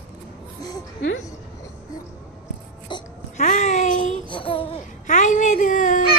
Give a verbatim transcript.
Hmm? Hai. Hai Medu.